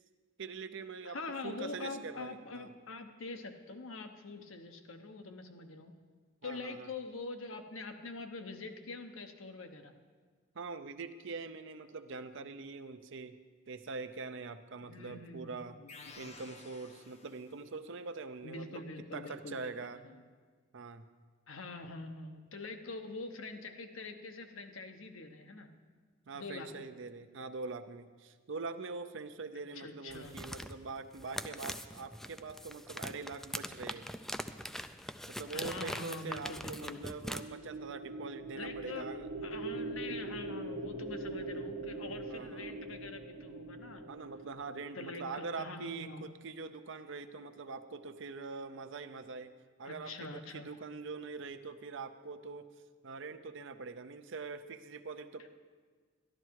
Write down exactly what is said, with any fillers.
के रिलेटेड मैं हाँ आपको हाँ फूड का वो सजेस्ट आप कर रहा आप आप हूँ। आप दे सकता हूँ, आप फूड सजेस्ट कर रहे हो, वो तो मैं समझ रहा हूँ। तो हाँ हाँ लाइक हाँ वो जो आपने आपने वहां पे विजिट किया उनका स्टोर वगैरह? हाँ विजिट किया है मैंने, मतलब जानकारी ली है उनसे, कैसा है क्या नहीं आपका, हम्म मतलब हम्म पूरा हम्म, हम्म। इनकम सोर्स, मतलब इनकम सोर्स तो नहीं पता है उन्हें, बिल्कुल मतलब कितना बिल्कुल बिल्कुल खर्चा आएगा। बिल्कुल। हाँ हाँ हाँ हाँ, तो लाइक वो फ्रेंचाइज एक तरीके से फ्रेंचाइजी दे रहे हैं ना? हाँ दो लाख? फ्रेंचाइज दे रहे, हाँ दो लाख में, दो लाख में वो फ्रेंचाइज दे रहे, अच्छा मतलब अच्छा। उनकी मतलब बा, बाकी बात आपके पास तो मतलब अढ़ाई लाख बच रहे हैं, मतलब वो हाँ पैसों हाँ से बिल्कुल आपको बिल्कुल। मतलब पचास हजार डिपॉजिट देना लाइक पड़ेगा। हाँ नहीं हाँ हाँ, वो तो मैं समझ रहा हूँ कि और हाँ फिर हाँ रेंट वगैरह भी तो होगा ना? हाँ ना, मतलब हाँ रेंट, तो मतलब लाइक अगर हाँ आपकी हाँ। खुद की जो दुकान रही तो मतलब आपको तो फिर अ, मजा ही मजा है। अगर आपकी अच्छा खुद की अच्छा। दुकान जो नहीं रही तो फिर आपको तो रेंट तो देना पड़ेगा, मीन्स फिक्स डिपॉजिट तो